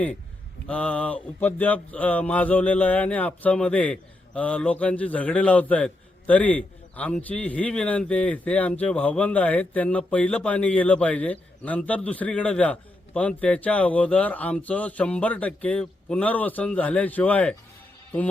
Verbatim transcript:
उपद्व्याप माजवलेला आहे आणि आपसामध्ये लोकांची झगडे लावत आहेत। तरी आमची ही विनंती आहे, ते आमचे भाऊबंद आहेत, त्यांना पहिलं पाणी गेलं पाहिजे, नंतर दुसरीकडे द्या, पण त्याच्या अगोदर आमचं शंभर टक्के पुनर्वसन झाल्याशिवाय